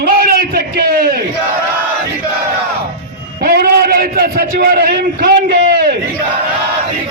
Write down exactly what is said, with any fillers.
ಪೌರಾಡಳಿತಕ್ಕೆ ಪೌರಾಡಳಿತ ಸಚಿವ ರಹೀಂ ಖಾನ್ಗೆ